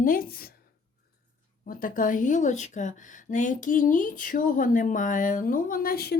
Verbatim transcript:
Ниць отака гілочка, на якій нічого немає. Ну, вона ще